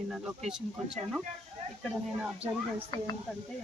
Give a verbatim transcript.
లొకేషన్కి వచ్చాను. ఇక్కడ నేను అబ్జర్వ్ చేస్తే ఏంటంటే